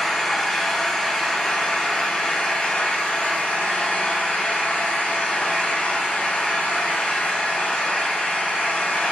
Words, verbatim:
(no speech)